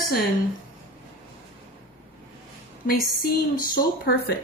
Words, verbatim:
person may seem so perfect